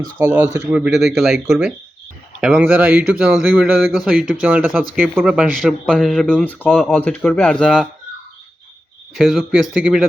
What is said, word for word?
All set করে ভিডিওতে like করবে এবং যারা ইউটিউব চ্যানেল থেকে ভিডিও দেখতেছো ইউটিউব চ্যানেলটা সাবস্ক্রাইব করবে, পাশে পাশে বেল অল সেট করবে। আর যারা ফেসবুক পেজ থেকে ভিডিও